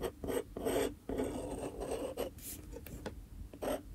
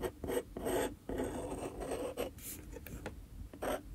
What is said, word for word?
(no speech)